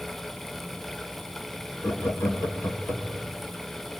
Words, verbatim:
(no speech)